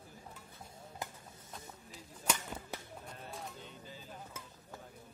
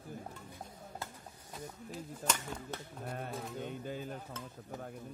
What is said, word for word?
এই যে সমস্যা তোর আগে